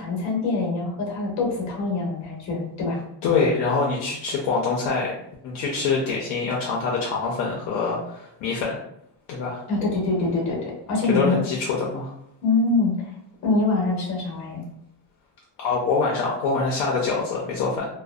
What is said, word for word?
韩餐店一样，喝它的豆腐汤一样的感觉，对吧？对，然后你去吃广东菜，你去吃点心要尝它的肠粉和米粉，对吧？啊，对对对对对对对，而且这都是很你，基础的嘛。嗯，你晚上吃的啥玩意儿？啊，我晚上我晚上下了个饺子，没做饭。